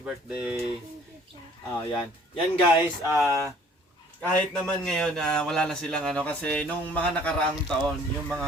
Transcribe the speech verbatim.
Birthday. Oh, yan. Yan guys, ah uh, kahit naman ngayon uh, wala na silang ano kasi nung mga nakaraang taon, yung mga